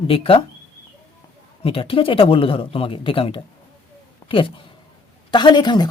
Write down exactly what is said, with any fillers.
Decametre, ঠিক আছে, এটা বললো ধরো তোমাকে ডেকামিটার, ঠিক আছে। তাহলে এখানে দেখো